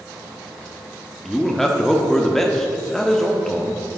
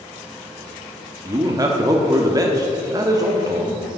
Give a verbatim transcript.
"You'll have to hope for the best, that is all, Tom.